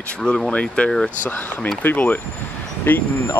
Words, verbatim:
Really want to eat there. It's, I mean, people that eating